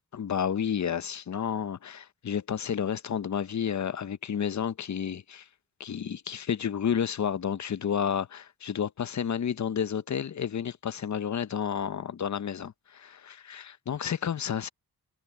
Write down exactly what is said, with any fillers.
Bah oui, euh, sinon je vais passer le restant de ma vie euh, avec une maison qui, qui, qui fait du bruit le soir. Donc je dois, je dois passer ma nuit dans des hôtels et venir passer ma journée dans, dans la maison. Donc c'est comme ça.